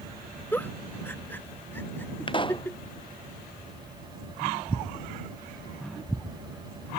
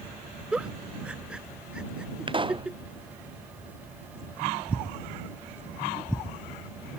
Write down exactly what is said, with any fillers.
(no speech)